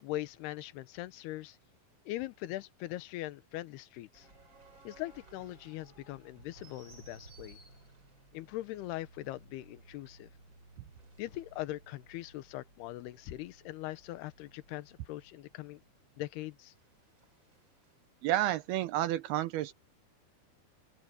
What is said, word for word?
waste management sensors, even pedes- pedestrian-friendly streets. It's like technology has become invisible in the best way, improving life without being intrusive. Do you think other countries will start modeling cities and lifestyle after Japan's approach in the coming decades? Yeah, I think other countries